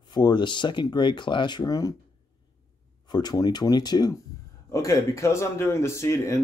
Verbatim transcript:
for the second grade classroom for twenty twenty-two. Okay, because I'm doing the seed in